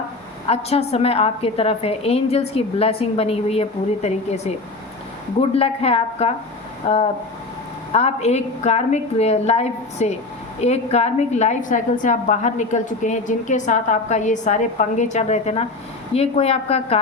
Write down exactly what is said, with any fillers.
अच्छा समय आपकी तरफ है, एंजल्स की ब्लेसिंग बनी हुई है पूरी तरीके से, गुड लक है आपका। आप एक कार्मिक लाइफ से, एक कार्मिक लाइफ साइकिल से आप बाहर निकल चुके हैं। जिनके साथ आपका ये सारे पंगे चल रहे थे ना, ये कोई आपका